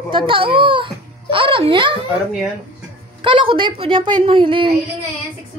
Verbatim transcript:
Tatao. Aram niya? Aram niyan. Kala ko dahil niya pa yun mahiling. Mahiling nga yan.